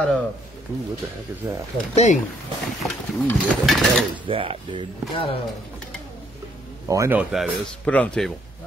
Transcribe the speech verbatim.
Ooh, what the heck is that? The thing. Ooh, what the hell is that, dude? Got a... Oh, I know what that is. Put it on the table.